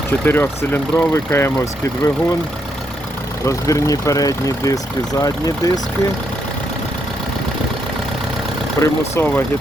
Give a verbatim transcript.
Чотирьохциліндровий КМовський двигун, розбірні передні диски, задні диски, примусова гідравліка.